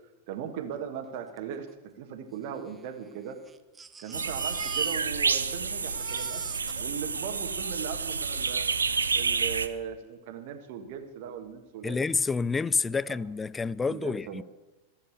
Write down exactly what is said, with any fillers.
كان ممكن بدل ما أنت اتكلفت التكلفة دي كلها وإنتاج وكده، كان ممكن عملت كده والفيلم نجح، لكن للأسف واللي برضه الفيلم اللي قبله كان ال ال اسمه كان النمس والجنس ده، والنمس والإنس. الانس والنمس ده كان ده كان برضه جامد يعني. طبعا.